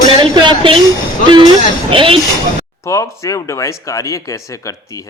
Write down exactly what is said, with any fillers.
Level crossing to eight. Fog save device कार्य कैसे करती है?